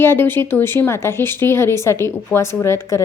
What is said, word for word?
या दिवशी तुळशी माता ही श्रीहरीसाठी उपवास व्रत करत